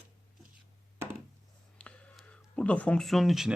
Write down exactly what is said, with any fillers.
Burada fonksiyonun içine